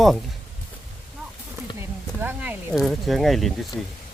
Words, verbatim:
เนาะเล่นเชื้อง่ายเล่นเออเชื้อง่ายเล่นที่สี่